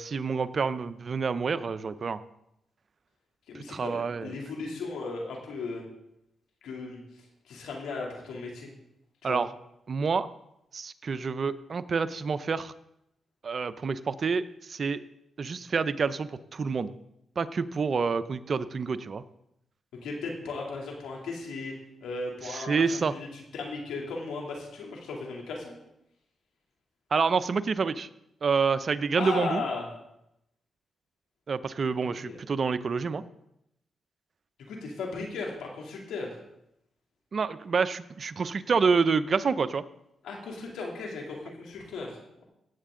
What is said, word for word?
Si mon grand-père me venait à mourir, heu, j'aurais plus rien. Plus Quelles de seraient travail. l'évolution, heu, un peu, heu, que, mmh, qui serait amenée à pour ton métier, toi? Alors, moi, ce que je veux impérativement faire, heu, pour m'exporter, c'est juste faire des caleçons pour tout le monde. Pas que pour, heu, conducteurs de Twingo, tu vois? OK, peut-être par par exemple pour un caissier, heu, pour un un C'est ça. chargé d'études thermiques, heu, comme moi. Bah, si tu veux, moi je te ferai mes caleçons. Alors non, c'est moi qui les fabrique. Heu, c'est avec des graines de bambou, Ah! heu, parce que bon, je suis OK. plutôt dans l'écologie, moi. Du coup, tu es fabriqueur, pas constructeur? Non, bah, je suis je suis constructeur de de glaçons, quoi, tu vois? Ah, constructeur, OK, j'avais compris consulteur.